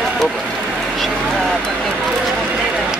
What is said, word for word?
Opa.